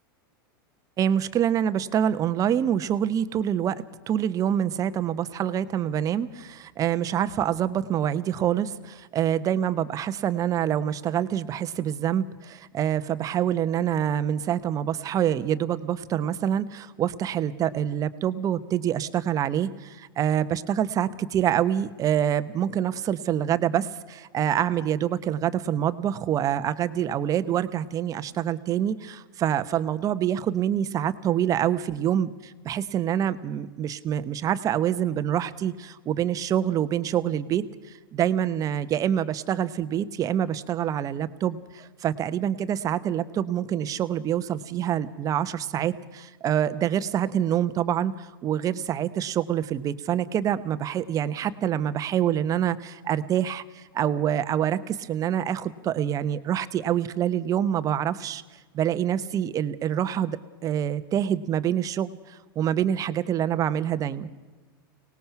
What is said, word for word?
هي المشكلة إن أنا باشتغل أونلاين وشغلي طول الوقت، طول اليوم من ساعة أمّا باصحى لغاية أمّا بانام، آآ مش عارفة أضبّط مواعيدي خالص، آآ دايمًا بابقى حاسة إن أنا لو ما اشتغلتش باحس بالذنب، آآ فباحاول إن أنا من ساعة أمّا باصحى يا دوبك بافطر مثلًا وافتح الت اللابتوب وابتدي أشتغل عليه، آآ باشتغل ساعات كتيرة أوي، آآ ممكن أفصل في الغدا بس، آآ أعمل يا دوبك الغدا في المطبخ وأغدّي الأولاد وارجع تاني أشتغل تاني، ف فالموضوع بياخد منّي ساعات طويلة أوي في اليوم، باحس إن أنا م مش م مش عارفة أوازن بين راحتي وبين الشغل وبين شغل البيت، دايمًا يا إمّا باشتغل في البيت، يا إمّا باشتغل على اللابتوب، فتقريبًا كده ساعات اللابتوب ممكن الشغل بيوصل فيها لعشر ساعات، آآ ده غير ساعات النوم طبعًا، وغير ساعات الشغل في البيت، فأنا كده ما باح يعني حتى لمّا باحاول إن أنا أرتاح أو أو أركّز في إن أنا آخُد ط يعني راحتي أوي خلال اليوم ما باعرفش، بالاقي نفسي ال الراحة د آآ تاهت ما بين الشغل وما بين الحاجات اللي أنا باعملها دايمًا.